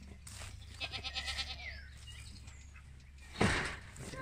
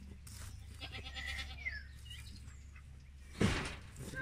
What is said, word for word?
(no speech)